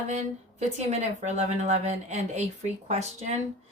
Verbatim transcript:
fifteen minute for eleven eleven and a free question.